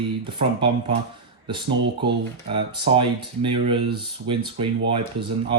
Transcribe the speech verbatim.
the, the front bumper, the snorkel, uh, side mirrors, windscreen wipers and other